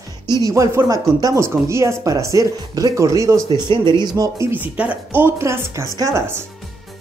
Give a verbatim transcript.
Y de igual forma contamos con guías para hacer recorridos de senderismo y visitar otras cascadas.